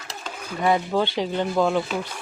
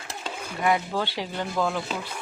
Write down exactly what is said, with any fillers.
ঘাটবো, সেগুলো বলও করছি।